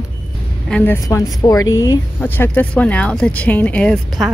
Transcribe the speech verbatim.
And this one's forty. I'll check this one out. The chain is plastic.